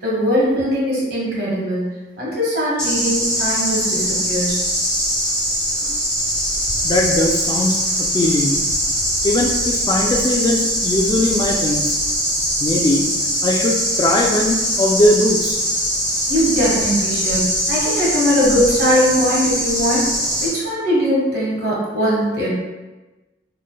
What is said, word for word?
The world building is incredible. Once you start reading, time just disappears. That does sounds appealing. Even if fantasy isn't usually my things, maybe I should try one of their books. You definitely should. I can recommend a good starting point if you want. Which one did you think uh, was there?